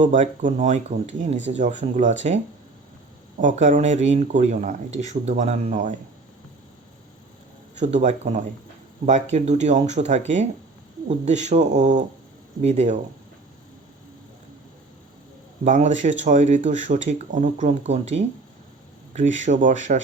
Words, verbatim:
বাক্য নয় কোনটি? নিচে যে অপশনগুলো আছে, অকারণে ঋণ করিও না, এটি শুদ্ধ বানান নয়, শুদ্ধ বাক্য নয়। বাক্যের দুটি অংশ থাকে, উদ্দেশ্য ও বিধেয়। বাংলাদেশের ছয় ঋতুর সঠিক অনুক্রম কোনটি? গ্রীষ্ম, বর্ষা,